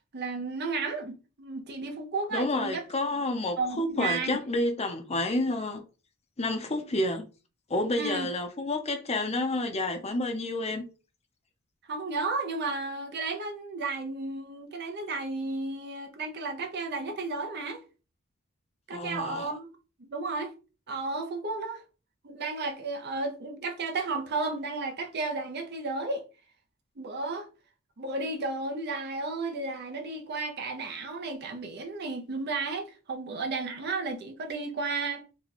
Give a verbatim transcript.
là nó ngắn. Chị đi Phú Quốc á, Đúng chị đi rồi, giáp có một Ồ, khúc rồi dài. chắc đi tầm khoảng uh, năm phút giờ. Ủa bây giờ Ừ, là Phú Quốc Cáp Treo nó dài khoảng bao nhiêu em? không nhớ nhưng mà cái đấy nó dài, cái đấy nó dài, đây là cáp treo dài nhất thế giới mà. Cáp treo ở, Ồ, đúng rồi, ở Phú Quốc đó. Đang là ở cáp treo tới Hòn Thơm, đang là cáp treo dài nhất thế giới. Bữa bữa đi trời ơi nó dài ơi thì dài, nó đi qua cả đảo này cả biển này lung la hết. Hôm bữa ở Đà Nẵng á, là chỉ có đi qua